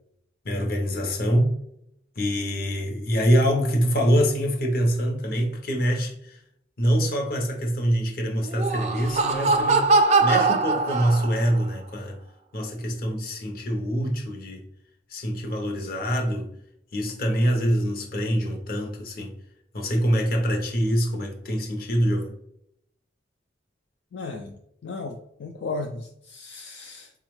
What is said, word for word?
minha organização. E, e aí algo que tu falou assim, eu fiquei pensando também, porque mexe não só com essa questão de a gente querer mostrar serviço, mas também mexe um pouco com o nosso ego, né? Com a nossa questão de se sentir útil, de se sentir valorizado. Isso também às vezes nos prende um tanto, assim. Não sei como é que é pra ti isso, como é que tem sentido, João? É, não, concordo.